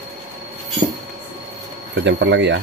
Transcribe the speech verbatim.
Kita jumper lagi ya.